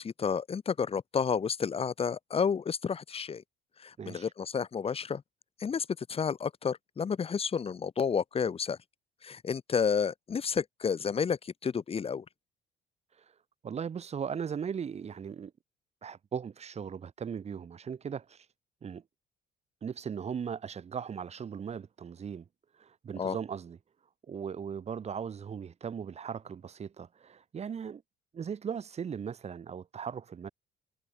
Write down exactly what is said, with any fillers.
بسيطة أنت جربتها وسط القعدة أو استراحة الشاي من غير ماشي. نصايح مباشرة. الناس بتتفاعل أكتر لما بيحسوا إن الموضوع واقعي وسهل. أنت نفسك زمايلك يبتدوا بإيه الأول؟ والله بُص، هو أنا زمايلي يعني م باحبهم في الشغل وباهتم بيهم، عشان كده إمم، نِفْسي إن هم أشجّعهم على شرب المَيّة بالتنظيم آه. بانتظام قصدي، و وبرضه عاوزهم يهتموا بالحركة البسيطة، يعني زي طلوع السلِّم مثلًا أو التحرُّك في المكتب.